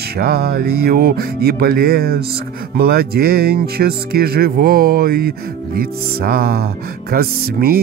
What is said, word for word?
печалью, и блеск младенчески живой лица космического